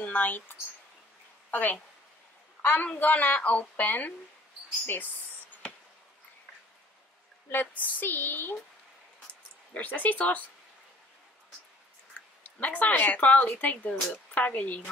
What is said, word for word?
night. Okay, I'm gonna open this. Let's see. There's the scissors. Next time I should probably take the packaging